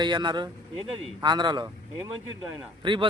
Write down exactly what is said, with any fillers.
అన్నారు ఆంధ్రాలో free bus